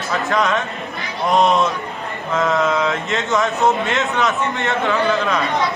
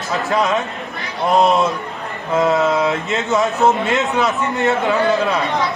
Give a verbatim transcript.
अच्छा है। और ये जो है सो मेष राशि में यह ग्रहण लग रहा है।